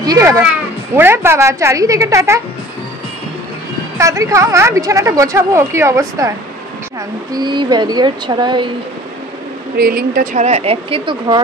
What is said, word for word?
কি রে বাবা, ওরে বাবা চারিদিকে টাটা। তাড়াতাড়ি খাও মা, বিছানাটা গোছাবো। কি অবস্থা, শান্তি ব্যারিয়ার ছাড়া, এই রেলিংটা ছাড়া। একে তো ঘর